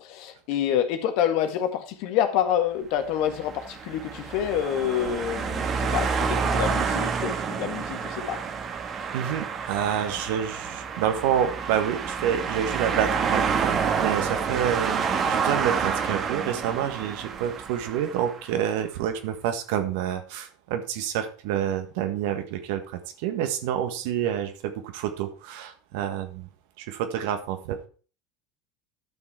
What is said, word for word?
Et, et toi, tu as un loisir en particulier, à part, euh, t'as, t'as un loisir en particulier que tu fais euh, bah, la musique, je sais pas. Mhm. Euh, je, je- dans le fond, ben oui, je fais, je joue la batterie. Mais ça fait, euh, je viens de me pratiquer un peu. Récemment, j'ai, j'ai pas trop joué, donc euh, il faudrait que je me fasse comme euh, un petit cercle euh, d'amis avec lequel pratiquer. Mais sinon aussi, euh, je fais beaucoup de photos. Euh, je suis photographe en fait.